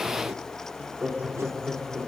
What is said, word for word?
(no speech)